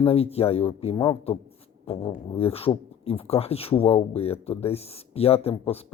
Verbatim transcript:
Навіть я його піймав, то якщо б і вкачував би, то десь з п'ятим по